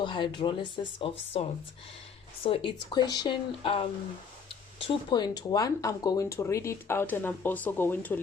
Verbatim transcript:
hydrolysis of salts. So it's question um two point one. I'm going to read it out, and I'm also going to